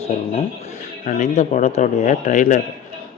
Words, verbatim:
சொன்னேன். அண்ட் இந்த படத்தோடைய ட்ரைலர்